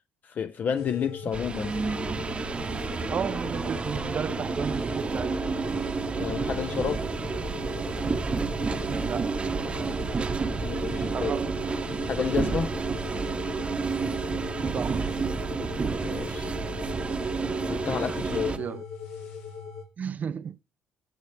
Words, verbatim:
في في بند اللبس عموما. اه ممكن يكون ده تحت بند اللبس عادي. آه، حاجة شراب. لا. قربت. حاجة الجزمة. صح. ماشي. سبتها على آخر شوية. يلا